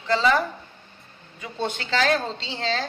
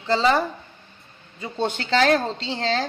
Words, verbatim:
कला जो कोशिकाएं होती हैं